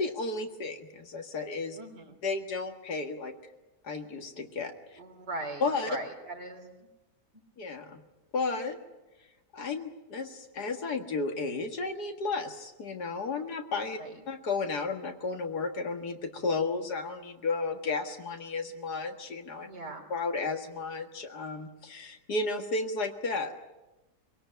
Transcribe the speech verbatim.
The only thing, as I said, is Mhm. they don't pay like I used to get. Right, But right, that is yeah, but I as as I do age, I need less, you know? I'm not buying right. not going out, I'm not going to work, I don't need the clothes, I don't need, uh, gas money as much, you know, I don't Yeah. go out as much, um, you know, things like that.